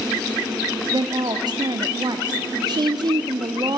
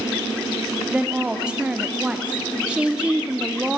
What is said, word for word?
Then all turn at once, changing from the long